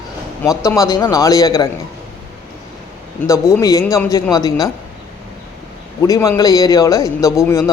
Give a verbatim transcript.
மொத்தம் பார்த்திங்கன்னா நாலு ஏக்கராங்க. இந்த பூமி எங்கே அமைச்சிருக்குன்னு பார்த்திங்கன்னா குடிமங்கலம் ஏரியாவில் இந்த பூமி வந்து